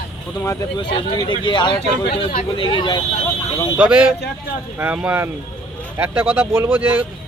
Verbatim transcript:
প্রথম হাতে পুরো শেষ মিনিটে গিয়ে আর একটা গোল করে দুই গোল এগিয়ে যায়। এবং তবে একটা কথা বলবো যে